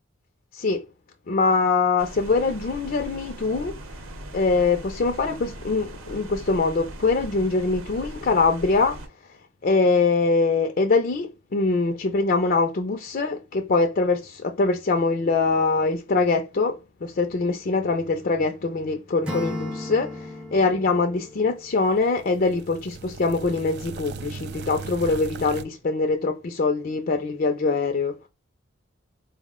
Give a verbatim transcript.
Sì, ma se vuoi raggiungermi tu, eh, possiamo fare quest- in, in questo modo. Puoi raggiungermi tu in Calabria e, e da lì mm, ci prendiamo un autobus che poi attravers- attraversiamo il, il traghetto, lo stretto di Messina tramite il traghetto, quindi con, con il bus, e arriviamo a destinazione e da lì poi ci spostiamo con i mezzi pubblici. Più che altro volevo evitare di spendere troppi soldi per il viaggio aereo.